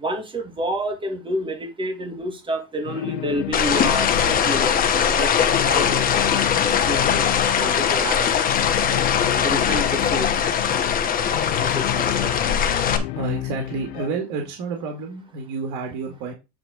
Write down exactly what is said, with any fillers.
One should walk and do meditate and do stuff, then only they'll be Uh, exactly. Uh, Well, it's not a problem. You had your point.